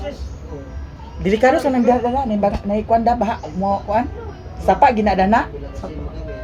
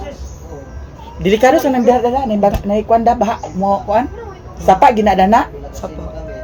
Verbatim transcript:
Delikado sa nang dala na naikwan da baha mo kuan. Sapa ginadana. Sapa.